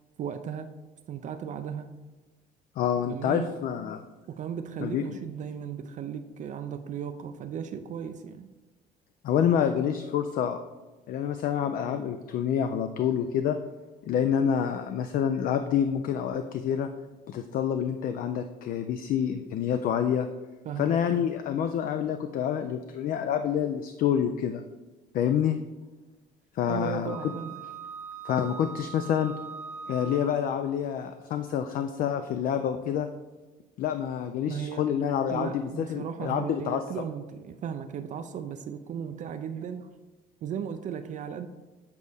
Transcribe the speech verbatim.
في وقتها واستمتعت بعدها. اه انت عارف وكمان آه، وكمان ما بتخليك جي- نشيط دايما، بتخليك عندك لياقة، فده شيء كويس يعني. هو انا ما جاليش فرصه ان انا مثلا العب العاب الكترونيه على طول وكده، لان انا مثلا الالعاب دي ممكن اوقات كتيره بتتطلب ان انت يبقى عندك بي سي امكانياته عاليه. فانا فاهمك اه. يعني معظم الالعاب اللي أنا كنت بلعبها الالكترونيه العاب اللي هي الستوري وكده، فاهمني. ايوه ايوه فما طبعا كنت فاهم. فما كنتش مثلا ليا بقى الالعاب اللي هي خمسة لخمسة في اللعبه وكده. لا ما ما جاليش خلق هي ان انا العب الالعاب دي، لا بالذات بصراحة الالعاب دي هي هي بتبقى بتعصب. ممت... فاهمك، هي بتعصب بس بتكون ممتعة جدا. وزي ما قلت لك هي على قد